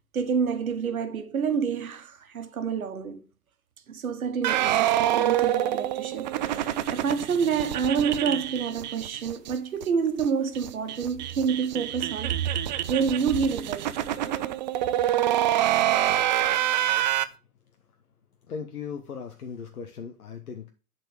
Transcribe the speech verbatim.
taken negatively by people, and they have come a long way. So certainly, anything you would like to share. Apart from that, I wanted to ask you another question. What do you think is the most important thing to focus on when you give advice? Thank you for asking this question. I think